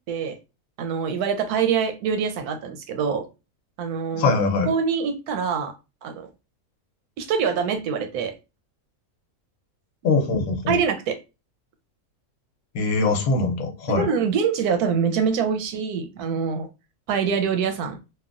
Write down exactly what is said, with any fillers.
で、あの、言われたパエリア料理屋さんがあったんですけど、あの、はいはいはい。ここに行ったら、あの、一人はダメって言われて、ほうほうほう入れほなくて。う。ええー、あ、そうなんだ。で、多はい。分、現地では多分めちゃめちゃ美味しい、あの、パエリア料理屋さん